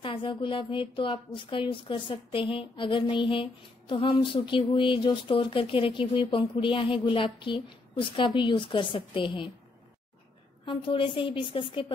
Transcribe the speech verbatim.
ताज़ा गुलाब है तो आप उसका यूज़ कर सकते हैं। अगर नहीं है तो हम सूखी हुई जो स्टोर करके रखी हुई पंखुड़ियाँ हैं गुलाब की, उसका भी यूज़ कर सकते हैं। हम थोड़े से हिबिस्कस के